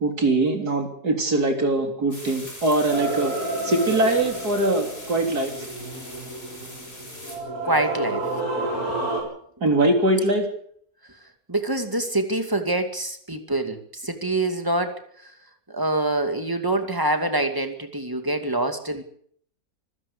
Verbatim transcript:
Okay, now it's like a good thing, or uh, like a city life or a quiet life. Quiet life. And why quiet life? Because the city forgets people. City is not, uh, you don't have an identity. You get lost in